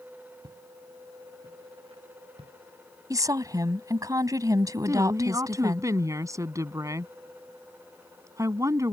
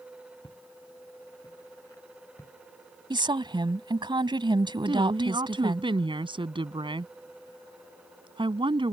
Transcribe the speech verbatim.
He sought him and conjured him to adopt Still, his defense. He ought to have been here, said Debray. I wonder